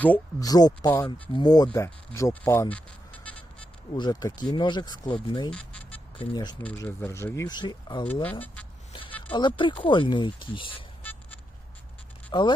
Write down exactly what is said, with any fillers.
Джо, Джопан, моде, Джопан. Уже такий ножик складний, звісно, вже заржавівший, але, але прикольний якийсь. Але